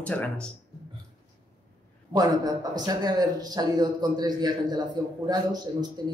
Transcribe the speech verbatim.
muchas ganas. Bueno, a pesar de haber salido con tres días de antelación jurados, hemos tenido